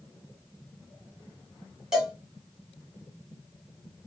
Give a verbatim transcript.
(no speech)